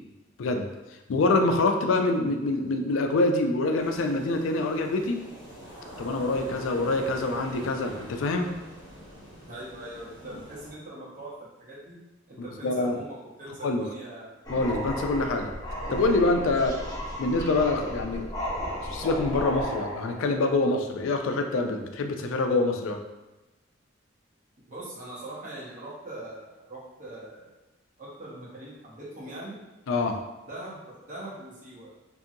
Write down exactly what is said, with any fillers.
بجد. مجرد ما خرجت بقى من من من, من الاجواء دي وراجع مثلا المدينه تاني او راجع بيتي، طب انا ورايا كذا ورايا كذا وعندي كذا، انت فاهم؟ ايوه ايوه، انت بتحس ان انت لما بتقعد في الحاجات دي انت بتنسى همومك وبتنسى الدنيا خالص، بنسى كل حاجه. طب قول لي بقى انت بالنسبه بقى يعني سيبك من بره مصر، هنتكلم بقى جوه مصر، ايه اكتر حته بتحب تسافرها جوه مصر يعني؟ بص انا صراحه يعني انا رحت رحت اكتر مكانين حبيتهم يعني اه دهب دهب وسيوه.